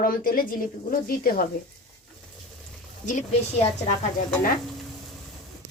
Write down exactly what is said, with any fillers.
গরম তেলে জিলিপিগুলো দিতে হবে। জিলিপি বেশি আঁচ রাখা যাবে না।